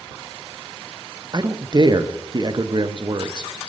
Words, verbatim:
"I don't dare," he echoed Graham's words.